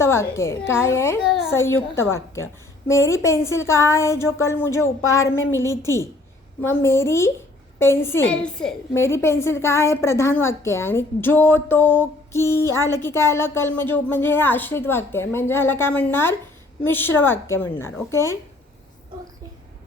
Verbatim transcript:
संयुक्त वाक्य काय आहे संयुक्त वाक्य. मेरी पेन्सिल कहाँ है जो कल मुझे उपहार में मिली थी. मग मेरी पेन्सिल पेन्सिल मेरी पेन्सिल काय आहे प्रधान वाक्य आहे आणि जो तो की आलं की काय आलं कल म्हणजे म्हणजे हे आश्रित वाक्य आहे म्हणजे ह्याला काय म्हणणार मिश्र वाक्य म्हणणार. ओके.